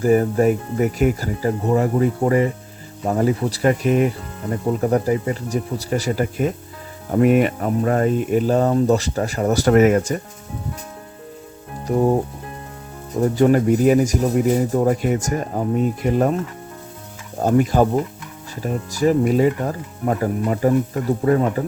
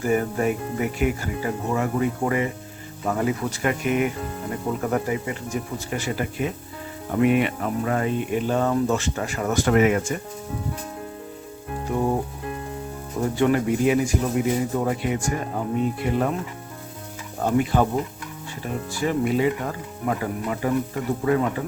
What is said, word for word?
দেখে খানিকটা ঘোরাঘুরি করে বাঙালি ফুচকা খেয়ে, মানে কলকাতা টাইপের যে ফুচকা সেটা খেয়ে আমি আমরা এই এলাম দশটা সাড়ে দশটা বেজে গেছে। তো ওদের জন্য বিরিয়ানি ছিল, বিরিয়ানি তো ওরা খেয়েছে, আমি খেলাম, আমি খাবো। সেটা হচ্ছে মিলেট আর মাটন। মাটন তো দুপুরের মাটন,